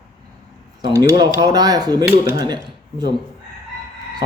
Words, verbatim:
สองนิ้วเราเข้าได้คือไม่หลุดนะฮะเนี่ยผู้ชม